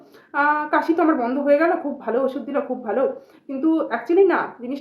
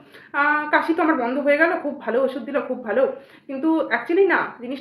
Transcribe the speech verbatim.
কাশি তো আমার বন্ধ হয়ে গেল, খুব ভালো ওষুধ দিল, খুব ভালো। কিন্তু অ্যাকচুয়ালি না, জিনিস